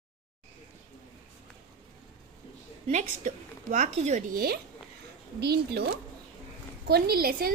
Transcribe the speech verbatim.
next వాక్య జోడియే దీంట్లో కొన్ని లెసన్స్